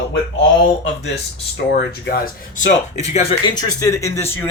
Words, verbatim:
with all of this storage, guys. So if you guys are interested in this unit,